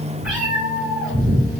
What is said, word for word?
(no speech)